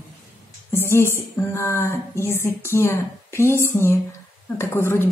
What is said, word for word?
Здесь на языке песни такой вроде бы